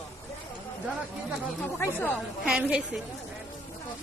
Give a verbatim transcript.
হ্যাঁ আমি খাইছি।